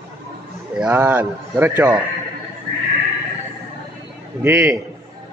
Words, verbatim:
Ayan, diretso. Sige.